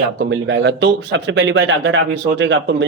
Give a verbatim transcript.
आपको मिल पाएगा। तो सबसे पहली बात, अगर आप ये सोच रहे कि आपको मिल